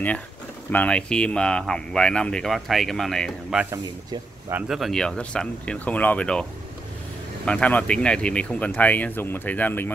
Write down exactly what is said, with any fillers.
nhé. Màng này khi mà hỏng vài năm thì các bác thay cái màng này ba trăm nghìn một chiếc, bán rất là nhiều, rất sẵn, chứ không lo về đồ. Màng than hoạt tính này thì mình không cần thay nhé, dùng một thời gian mình